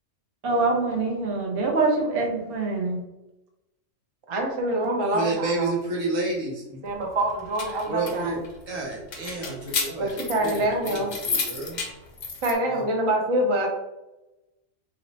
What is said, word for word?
Oh, I went in here. That's why she was acting funny. I didn't see her in the room a lot. Hey, babies and pretty ladies. Saying my phone was going out. What up, man? God damn. But she turned it down now. Turned it down. Then about here, but